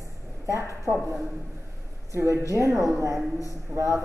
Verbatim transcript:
that problem through a general lens rather